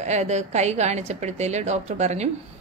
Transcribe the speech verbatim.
അത് കൈ കാണിച്ചപ്പോഴത്തേല് ഡോക്ടർ പറഞ്ഞു